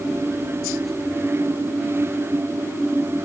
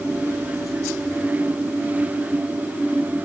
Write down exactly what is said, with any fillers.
(no speech)